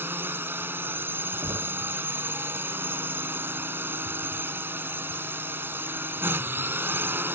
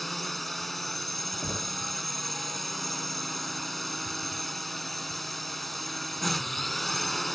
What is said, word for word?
(no speech)